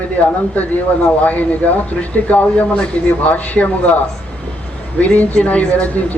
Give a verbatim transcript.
ఇది అనంత జీవన వాహినిగా సృష్టి కావ్యమునకిది భాష్యముగా విరించిన విరచించి